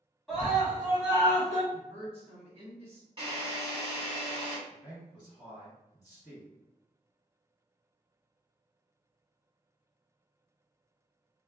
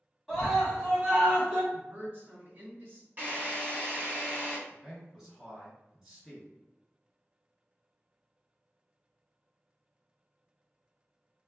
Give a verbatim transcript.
He heard some indis- The bank was high and steep.